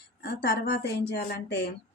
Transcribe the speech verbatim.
తర్వాత ఏం చేయాలంటే